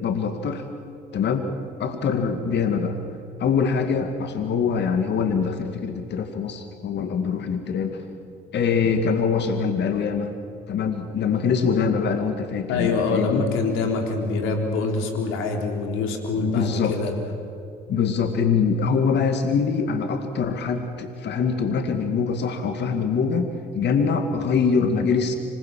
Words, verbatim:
بابل اكتر. تمام، اكتر بياما بقى. اول حاجه عشان هو يعني هو اللي مدخل فكره التراب في مصر، هو الاب الروحي للتراب. آه كان هو شغال بقاله ياما. تمام، لما كان اسمه داما بقى لو انت فاكر ايوه اه لما فاهمني. كان داما كان بيراب اولد سكول عادي ونيو سكول بعد كده. بالظبط بالظبط ان هو بقى يا زميلي، انا اكتر حد فهمته وركب الموجه صح او فهم الموجه، جنة غير مجال